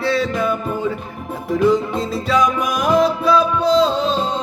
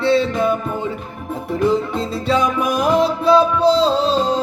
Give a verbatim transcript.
না মোর এত রঙিন জামা কাপড়।